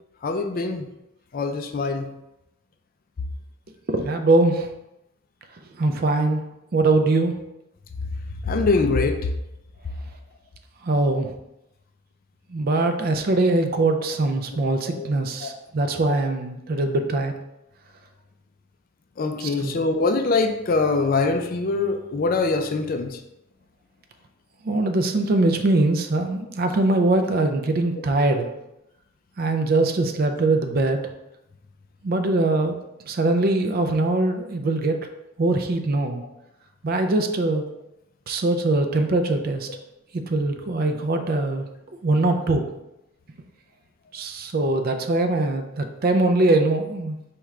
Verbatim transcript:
How you been all this while? Yeah, bro, I'm fine. What about you? I'm doing great. Oh, but yesterday I got some small sickness. That's why I'm a little bit tired. Okay, Still, so was it like uh, viral fever? What are your symptoms? one of the symptom which means uh, after my work I'm getting tired. I'm just slept with the bed, but uh, suddenly of an hour it will get overheat now. But I just uh, search a temperature test. It will. I got uh, one or two. So that's why I'm uh, that time only I know